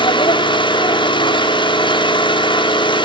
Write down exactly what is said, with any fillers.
(no speech)